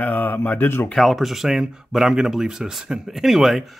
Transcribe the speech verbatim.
uh, my digital calipers are saying, but I'm going to believe Citizen. Anyway,